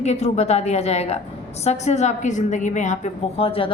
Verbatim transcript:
के थ्रू बता दिया जाएगा। सक्सेस आपकी ज़िंदगी में यहाँ पे बहुत ज़्यादा